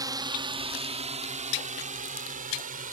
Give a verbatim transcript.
(no speech)